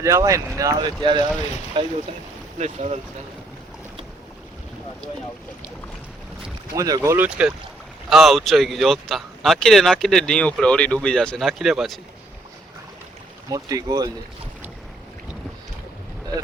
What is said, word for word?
જવાય ને આવે ત્યારે આવે ફાયદો થાય એટલે સરળ થાય. હું જો ગોલું જ કે હા ઉચ્ચાઈ ગઈ જોતા નાખી દે નાખી દે ડી ઉપર ઓરી ડૂબી જશે નાખી દે પાછી મોટી ગોલ છે.